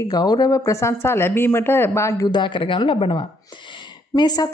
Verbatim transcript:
ගෞරව ප්‍රශංසා ලැබීමට වාග්ය උදා කරගනු ලබනවා. මේ සති